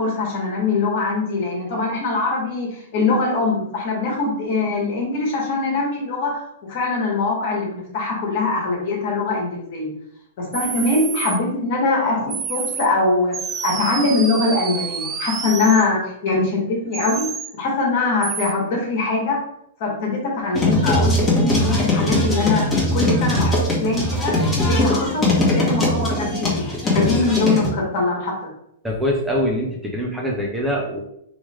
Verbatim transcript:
كورس عشان أنمّي اللغة عندي، لإن طبعًا إحنا العربي اللغة الأم، فإحنا بناخد آآ الEnglish عشان ننمّي اللغة، وفعلًا المواقع اللي بنفتحها كلّها أغلبيتها لغة إنجليزية. بس أنا كمان حبّيت إن أنا آخد كورس أو أتعلّم اللغة الألمانية، حاسة إنها يعني شدّتني أوي، وحاسة إنها هت هتضيف لي حاجة، فابتديت أتعلّمها قُلت دي من الحاجات اللي أنا كل سنة باحط plan كده إيه اللي حصل ولازم أطوّر نفسي فيه، فدي من ضمن الخطة اللي أنا حطيتها. ده كويس أوي إن أنتِ بتتكلمي في حاجة زي كده، و